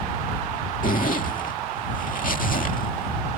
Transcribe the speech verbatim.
(no speech)